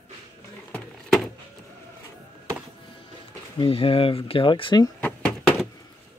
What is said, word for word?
We have Galaxy,